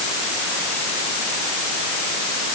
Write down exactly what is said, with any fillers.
(no speech)